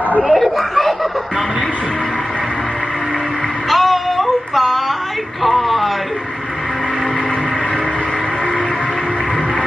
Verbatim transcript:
Nomination. Oh my God.